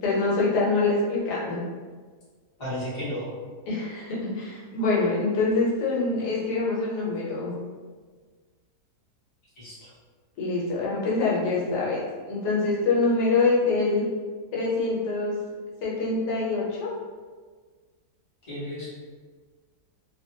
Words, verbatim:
Entonces no soy tan mal explicando. Bueno, entonces tú n- escribamos un número. Listo, voy a empezar yo esta vez. Entonces tu número es el trescientos setenta y ocho.